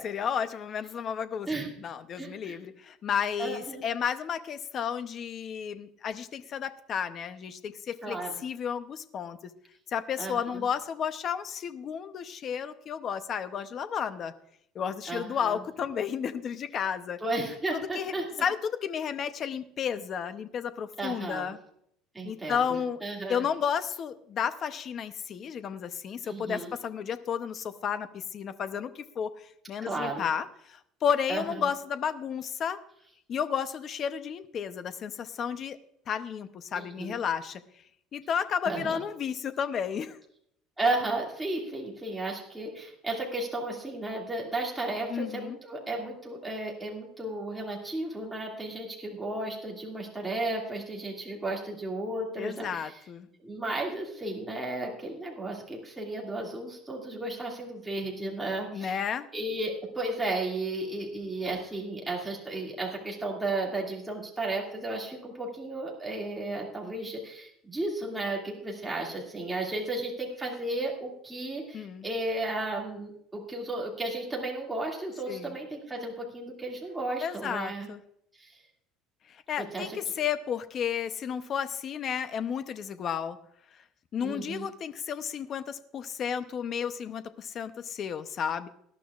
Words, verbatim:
Seria ótimo, menos uma bagunça. Não, Deus me livre. Mas é mais uma questão de a gente tem que se adaptar, né, a gente tem que ser Claro. flexível em alguns pontos. Se a pessoa não Aham. gosta, eu vou achar um segundo cheiro que eu gosto. Ah, eu gosto de lavanda, eu gosto do cheiro do álcool Aham. também dentro de casa. Pois. Tudo que re sabe tudo que me remete à limpeza, limpeza Aham. profunda? Entendo. Então, eu Aham. não gosto da faxina em si, digamos assim, se eu pudesse Uhum. passar o meu dia todo no sofá, na piscina, fazendo o que for, menos Claro. limpar. Porém, eu não Aham. gosto da bagunça e eu gosto do cheiro de limpeza, da sensação de estar limpo, sabe, me Uhum. relaxa. Então acaba virando Aham. um vício também. Aham. Sim, sim, sim. Acho que essa questão, assim, né, da das tarefas é Uhum. muito é muito é é muito relativo, né. Tem gente que gosta de umas tarefas, tem gente que gosta de outras, né. Exato. Mas, assim, né, aquele negócio, o que que seria do azul se todos gostassem do verde, né. Né. E pois é, e e e, assim, essas e essa questão da da divisão de tarefas, eu acho que fica um pouquinho, eh, talvez disso, né. O que que você acha, assim? Às vezes a gente tem que fazer o que, Hum. eh, o que os ou o que a gente também não gosta e os outros Sim. também têm que fazer um pouquinho do que eles não gostam, né. Exato. É, Você tem acha que que ser, porque se não for assim, né, é muito desigual. Não digo que Uhum. tem que ser um cinquenta por cento meu, cinquenta por cento seu, sabe.